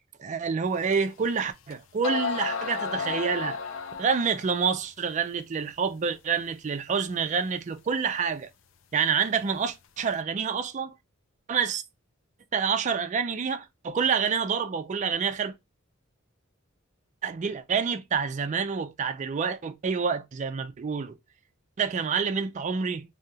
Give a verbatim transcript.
اللي هو ايه، كل حاجه كل حاجه تتخيلها. غنت لمصر، غنت للحب، غنت للحزن، غنت لكل حاجه. يعني عندك من اشهر اغانيها اصلا خمس ست عشر اغاني ليها، وكل اغانيها ضربه وكل اغانيها خرب. دي الاغاني بتاع زمان وبتاع دلوقتي وفي اي وقت زي ما بيقولوا. عندك يا معلم انت عمري،